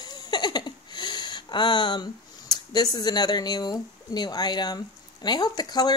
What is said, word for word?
um, this is another new new item, and I hope the color